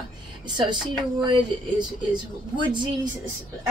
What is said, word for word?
So cedarwood is, is woodsy.